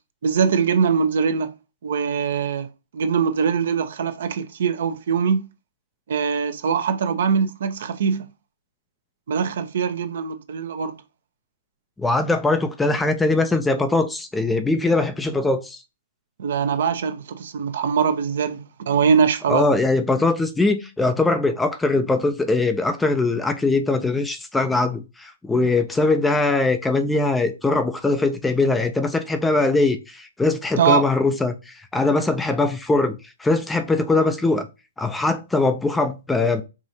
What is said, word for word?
بالذات الجبنة الموتزاريلا، والجبنة الموتزاريلا دي بدخلها في أكل كتير أوي في يومي، آه سواء حتى لو بعمل سناكس خفيفة بدخل فيها الجبنة الموتزاريلا برضه. وعندك برضه كنت حاجات تانية مثلا زي البطاطس، مين فينا ما بيحبش البطاطس؟ لا أنا بعشق البطاطس المتحمرة بالذات لو هي ناشفة بقى. اه يعني البطاطس دي يعتبر من اكتر البطاطس آه، من اكتر الاكل اللي انت ما تقدرش تستغنى عنه، وبسبب انها كمان ليها طرق مختلفه انت تعملها. يعني انت مثلا بتحبها مقليه، في ناس بتحبها اه مهروسه، انا مثلا بحبها في الفرن، في ناس بتحب تاكلها مسلوقه او حتى مطبوخه ب-